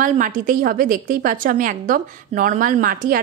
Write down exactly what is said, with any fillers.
Normal মাটিতেই হবে। দেখতেই পাচ্ছ আমি একদম নর্মাল মাটি আর